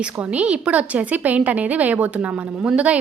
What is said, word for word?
తీసుకొని ఇప్పుడు వచ్చేసి పెయింట్ అనేది వేయబోతున్నాం మనము. ముందుగా